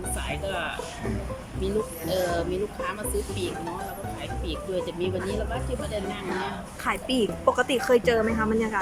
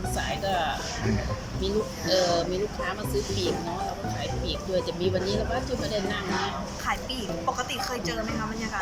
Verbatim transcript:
สายก็มีลูกเออมีลูกค้ามาซื้อปีกเนาะเราก็ขายปีกด้วยแต่มีวันนี้เราว่าที่มาเดินนั่งนะขายปีกปกติเคยเจอไหมคะบรรยากาศ